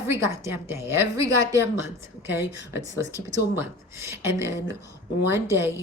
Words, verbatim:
every goddamn day, every goddamn month, okay? Let's let's keep it to a month. And then one day